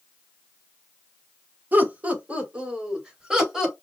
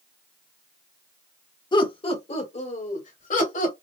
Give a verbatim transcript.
(no speech)